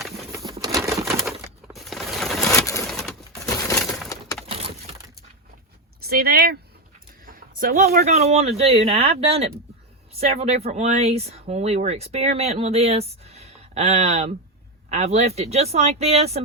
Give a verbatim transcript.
See there? So what we're going to want to do, now I've done it several different ways when we were experimenting with this. Um, I've left it just like this and